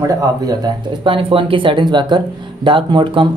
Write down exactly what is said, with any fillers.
Mode of भी जाता है। तो इस पर फ़ोन की सेटिंग्स बैक कर डार्क मोड को हम